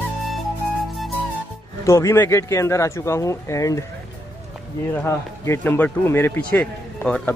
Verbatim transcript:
तो अभी मैं गेट के अंदर आ चुका हूँ एंड ये रहा गेट नंबर टू मेरे पीछे। और अब